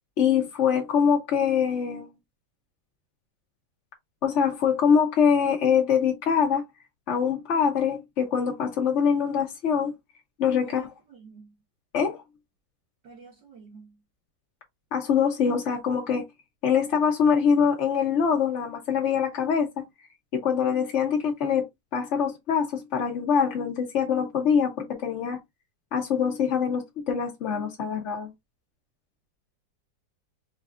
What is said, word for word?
Y fue como que, o sea, fue como que eh, dedicada a un padre que cuando pasó lo de la inundación, lo Perdió reca- a su hijo. ¿eh? Perdió a su hijo. A sus dos hijos, o sea, como que él estaba sumergido en el lodo, nada más se le veía la cabeza, y cuando le decían de que, que le pase los brazos para ayudarlo, él decía que no podía porque tenía a sus dos hijas de, los, de las manos agarradas.